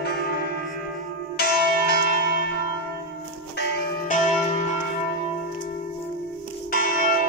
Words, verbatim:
(no speech)